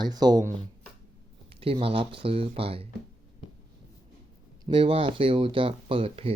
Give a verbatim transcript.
ายส่งที่มารับซื้อไปไม่ว่าเซลล์จะเปิดเพจ